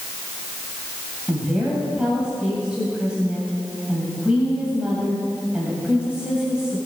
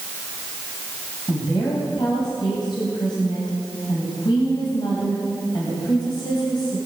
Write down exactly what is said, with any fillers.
And there the palace states to imprison it, and the queen his mother, and the princesses his